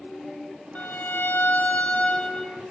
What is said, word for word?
(no speech)